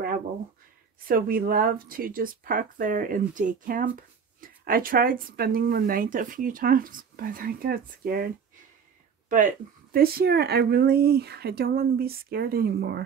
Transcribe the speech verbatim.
gravel. So we love to just park there and day camp. I tried spending the night a few times, but I got scared. But this year, I really, I don't want to be scared anymore.